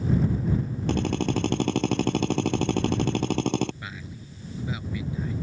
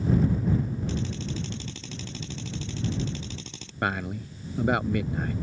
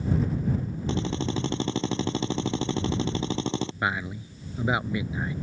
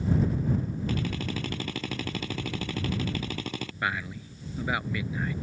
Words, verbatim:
Finally, about midnight,